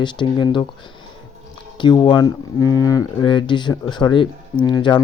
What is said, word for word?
testing কিন্তু Q one ready sorry German